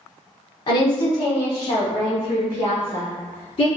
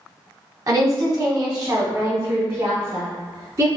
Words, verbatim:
An instantaneous shout rang through the piazza.